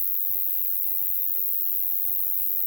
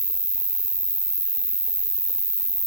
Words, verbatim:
(no speech)